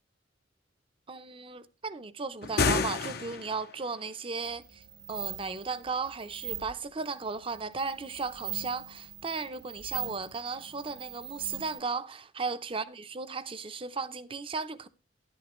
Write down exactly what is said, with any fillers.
嗯，那你做什么蛋糕嘛？就比如你要做那些呃奶油蛋糕，还是巴斯克蛋糕的话呢，当然就需要烤箱。当然，如果你像我刚刚说的那个慕斯蛋糕，还有提拉米苏，它其实是放进冰箱就可。